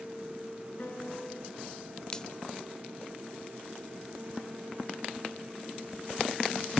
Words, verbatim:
(no speech)